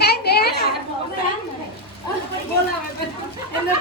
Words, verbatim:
બોલાવે